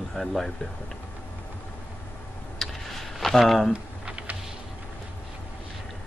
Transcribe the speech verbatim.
livelihood. Um,